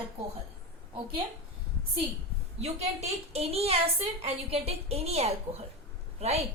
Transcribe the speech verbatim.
alcohol. Okay, see, you can take any acid and you can take any alcohol, right?